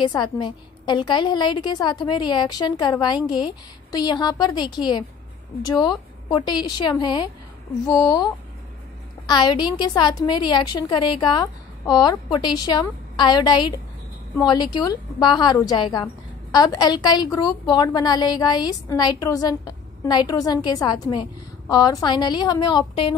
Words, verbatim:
के साथ में एल्काइल हैलाइड के साथ में रिएक्शन करवाएंगे तो यहाँ पर देखिए जो पोटेशियम है वो आयोडीन के साथ में रिएक्शन करेगा और पोटेशियम आयोडाइड मॉलिक्यूल बाहर हो जाएगा। अब एल्काइल ग्रुप बॉन्ड बना लेगा इस नाइट्रोजन नाइट्रोजन के साथ में और फाइनली हमें ऑब्टेन